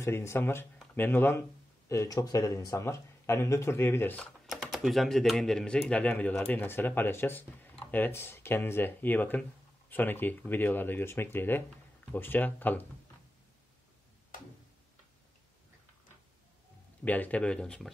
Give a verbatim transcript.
sayıda insan var. Memnun olan e, çok sayıda da insan var. Yani nötr diyebiliriz. Bu yüzden biz de deneyimlerimizi ilerleyen videolarda yine sizlerle paylaşacağız. Evet, kendinize iyi bakın. Sonraki videolarda görüşmek dileğiyle. Hoşça kalın. Bir aylıkta böyle dönsün bak.